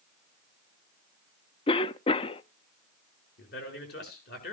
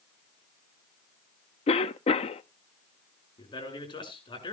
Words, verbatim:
You better leave it to us, Doctor.